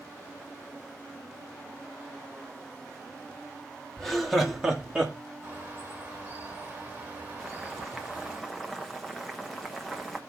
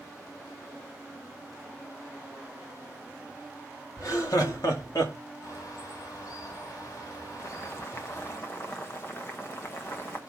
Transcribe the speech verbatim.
(no speech)